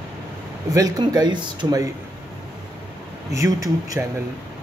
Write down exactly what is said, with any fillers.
Welcome guys to my YouTube channel